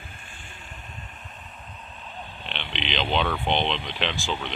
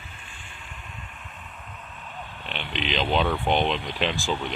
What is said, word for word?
And the uh, waterfall and the tents over there.